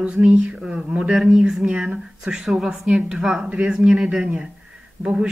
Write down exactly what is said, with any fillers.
různých moderních změn, což jsou vlastně dva, dvě změny denně. Bohužel